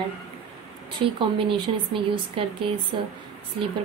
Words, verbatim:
three combination इसमें use करके इस स्लीपर